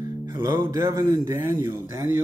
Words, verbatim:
Hello, Devin and Daniel. Daniel